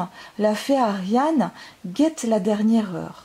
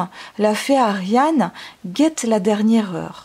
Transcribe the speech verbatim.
La fée Ariane guette la dernière heure.